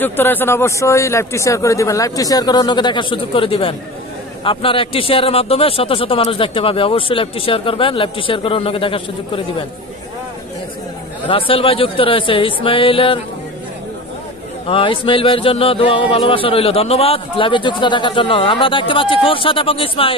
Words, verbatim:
যুক্ত রয়েছেন অবশ্যই লাইভটি শেয়ার করে দিবেন, লাইভটি শেয়ার করে অন্যকে দেখার সুযোগ করে দিবেন। আপনার একটি শেয়ারের মাধ্যমে শত শত মানুষ দেখতে পাবে। অবশ্যই লাইভটি শেয়ার করবেন, লাইভটি শেয়ার করে অন্যকে দেখার সুযোগ করে দিবেন। রাসেল ভাই যুক্ত রয়েছে, ইসমাইলের ইসমাইল ভাইয়ের জন্য দোয়া ও ভালোবাসা রইল, ধন্যবাদ লাইভে যুক্ত থাকার জন্য। আমরা দেখতে পাচ্ছি খোরশাদ এবং ইসমাইল।